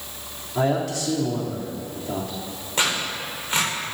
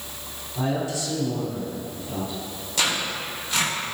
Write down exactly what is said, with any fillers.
I like to see more about